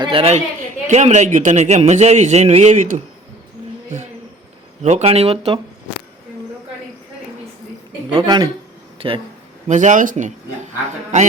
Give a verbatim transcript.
અત્યારે કેમ લાગ્યું તને? કેમ મજા આવી? જઈને એવી તું રોકાણી હોત તો રોકાણી ઠીક મજા આવે છે ને?